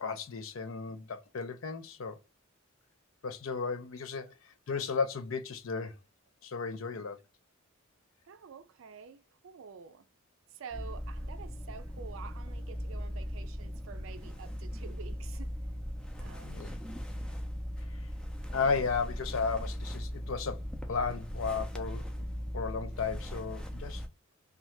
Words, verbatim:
past this in the Philippines. So it was joy because uh, there's a lot of beaches there, so I enjoy a lot. Oh, okay, cool. So uh, that is so cool. I only get to go on vacations for maybe up to two weeks. Ah, yeah, because uh, was this is it was a plan uh, for for a long time. So just